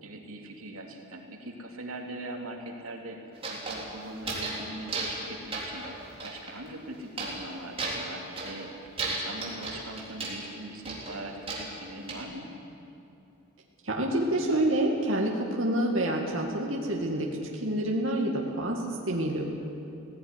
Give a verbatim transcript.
Evet, iyi fikir gerçekten. Peki kafelerde veya marketlerde reklam kullanımlarını teşvik etmek için başka hangi pratik uygulamalar var? Ve insanların alışkanlıklarını değiştirmesini kolaylaştıracak önerin var mı? Ya, öncelikle şöyle, kendi kapını veya çantanı getirdiğinde küçük indirimler ya da puan sistemiyle